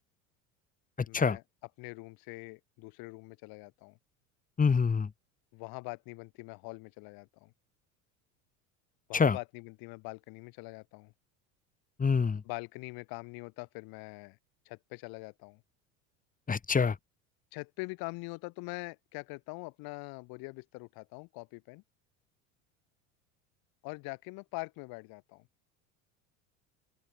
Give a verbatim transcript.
अच्छा। मैं अपने रूम से दूसरे रूम में चला जाता हूँ। हुँ, हुँ, हुँ। वहाँ बात नहीं बनती, मैं हॉल में चला जाता हूँ। वहाँ अच्छा। बात नहीं बनती, मैं बालकनी में चला जाता हूँ। हुँ। बालकनी में काम नहीं होता, फिर मैं छत पे चला जाता हूँ। अच्छा। छत पे भी काम नहीं होता तो मैं क्या करता हूँ, अपना बोरिया बिस्तर उठाता हूँ, कॉपी पेन और जाके मैं पार्क में बैठ जाता हूँ।